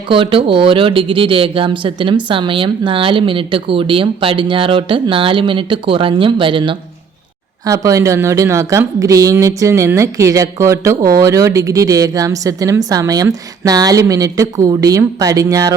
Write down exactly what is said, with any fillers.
കിഴക്കോട്ട് ഓരോ ഡിഗ്രി രേഖാംശത്തിനും സമയം നാല് മിനിറ്റ് കൂടിയും പടിഞ്ഞാറോട്ട് നാല് മിനിറ്റ് കുറഞ്ഞും വരുന്നു. ആ പോയിന്റ് ഒന്നുകൂടി നോക്കാം. ഗ്രീൻവിച്ചിൽ നിന്ന് കിഴക്കോട്ട് ഓരോ ഡിഗ്രി രേഖാംശത്തിനും സമയം നാല് മിനിറ്റ് കൂടിയും പടിഞ്ഞാറോട്ട്